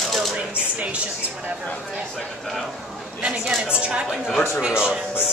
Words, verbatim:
buildings, stations, whatever. And again, it's tracking the locations.